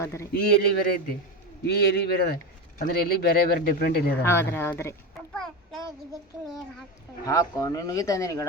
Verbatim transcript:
ಹೌದ್ರಿ. ಈ ಎಲೆ ಬೇರೆ ಐತಿ, ಈ ಎಲೆ ಬೇರೆ ಅದ ಅಂದ್ರೆ ಎಲ್ಲಿ ಬೇರೆ ಬೇರೆ ಡಿಫ್ರೆಂಟ್ ಎಲೆ ಅದ. ಹೌದ್ರಿ ಹೌದ್ರಿ. ಹಾಕೋ ನಿನಗೆ ತಂದೇನಿ ಗಿಡ.